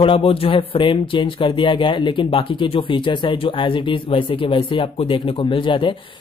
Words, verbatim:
थोड़ा बहुत जो है फ्रेम चेंज कर दिया गया है, लेकिन बाकी के जो फीचर्स है जो एज इट इज वैसे के वैसे ही आपको देखने को मिल जाते हैं।